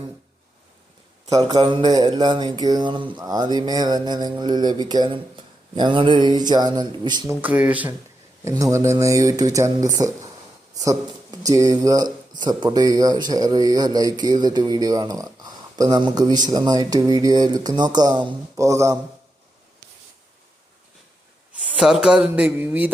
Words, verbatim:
സർക്കാരിൻ്റെ എല്ലാ നീക്കങ്ങളും ആദ്യമേ തന്നെ നിങ്ങൾക്ക് ലഭിക്കാനും ഞങ്ങളുടെ ഈ ചാനൽ വിഷ്ണു ക്രിയേഷൻ എന്ന് പറയുന്ന യൂട്യൂബ് ചാനൽ സബ് ചെയ്യുക, സപ്പോർട്ട് ചെയ്യുക, ഷെയർ ചെയ്യുക, ലൈക്ക് ചെയ്തിട്ട് വീഡിയോ കാണുക. അപ്പം നമുക്ക് വിശദമായിട്ട് വീഡിയോയിലേക്ക് നോക്കാം പോകാം. സർക്കാരിൻ്റെ വിവിധ